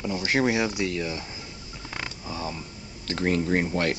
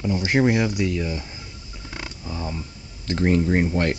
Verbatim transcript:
And over here we have the uh, um, the green, green, white